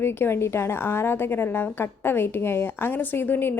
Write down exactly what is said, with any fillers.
റിവ്യൂക്ക് വേണ്ടിയിട്ടാണ് ആരാധകരെല്ലാം കട്ട വെയിറ്റിംഗ് ആയി. അങ്ങനെ ശ്രീധുവിൻ്റെ